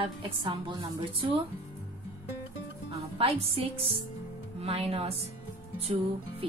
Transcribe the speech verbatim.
have example number two. Uh, five sixths minus two fifths.